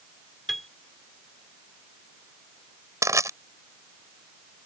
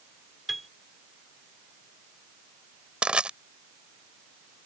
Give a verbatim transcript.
(no speech)